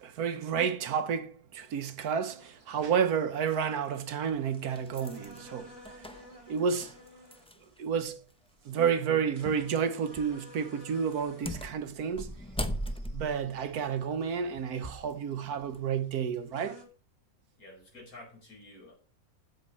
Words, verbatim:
a very great topic to discuss. However, I ran out of time and I gotta go, man. So it was it was very, very, very joyful to speak with you about these kind of things. But I gotta go, man, and I hope you have a great day, alright? Yeah, it was good talking to you.